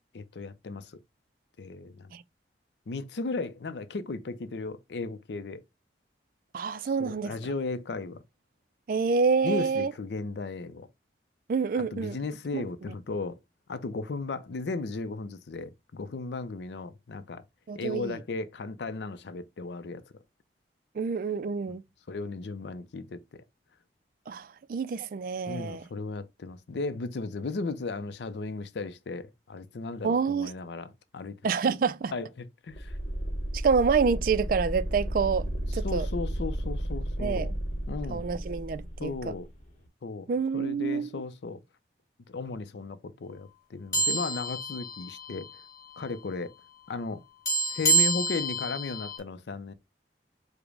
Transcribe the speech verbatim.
えっと、やってます。で、なん、みっつぐらい、なんか結構いっぱい聞いてるよ。英語系で。ああ、そうなんそう、ですか。ラジオ英会話。ニュースでええ聞く現代英語。うんうあとビジんうん。ネス英語ってのそうですね。と、あとごふんばん、で、全部じゅうごふんずつで、ごふん番組の、なんか、ちょう英語だどいい。け簡単なの喋って終わるやつが。うんうんうん。それをね、順番に聞いてって。あ、いいですうん、そね。れをやってます。で、ブツブツ、ブツブツ、あの、シャドーイングしたりして、あいつなんだろうとおー。思いながら歩いてます。はい。しかも毎日いるから絶対こう、ちょっとそうそうそうそうそうそね、う。う顔ん。なじみになるっていうか。そう、そう。うーそれで、ん。そうそう。主にそんなことをやってるので、まあ、長続きして、かれこれ、あの、生命保険に絡むようになったのはさんねん。